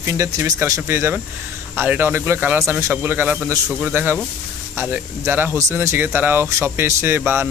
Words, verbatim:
প্রিন্টের three piece collection পেয়ে যাবেন। আর এটা অনেকগুলো কালার আছে, আমি সবগুলো কালার আপনাদের শো করে দেখাবো। আর যারা হোলসেল নিতে শিখে তারাও শপে এসে বা